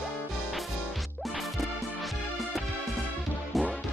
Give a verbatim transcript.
(no speech)